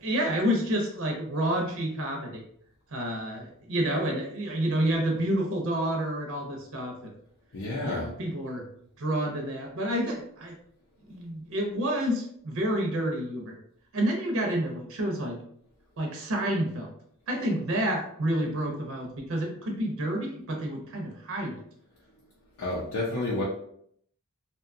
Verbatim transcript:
Yeah, it was just like raunchy comedy. Uh, you know, and y you know, you have the beautiful daughter and all this stuff, and, you know, Yeah. people were drawn to that, but I think I it was very dirty humor. And then you got into, like, shows like like Seinfeld. I think that really broke the bounds because it could be dirty, but they would kind of hide it. Oh, definitely